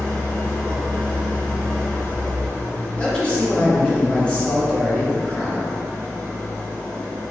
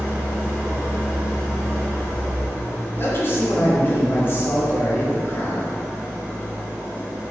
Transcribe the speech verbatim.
Don't you see what I mean by the solidarity of the crowd?